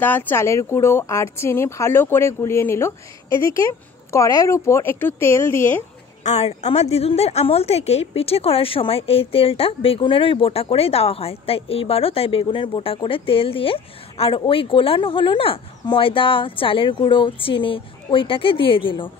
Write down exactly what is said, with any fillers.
পেস্তা, চালের গুঁড়ো আর চিনি ভালো করে গুলিয়ে নিল। এদিকে কড়াইয়ের উপর একটু তেল দিয়ে, আর আমার দিদুনদের আমল থেকেই পিঠে করার সময় এই তেলটা বেগুনের ওই বোটা করেই দেওয়া হয়, তাই এইবারও তাই বেগুনের বোটা করে তেল দিয়ে আর ওই গোলানো হলো না ময়দা, চালের গুঁড়ো, চিনি, ওইটাকে দিয়ে দিল।